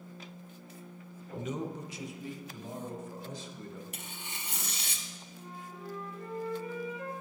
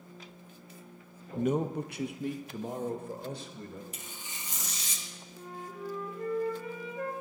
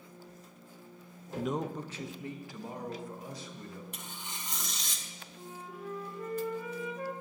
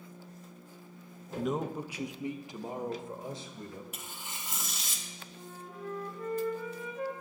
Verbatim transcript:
No butcher's meat tomorrow for us, we know.